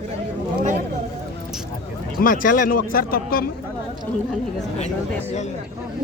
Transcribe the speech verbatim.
అమ్మా చాలా నువ్వు ఒకసారి తప్పుకోమ్మా.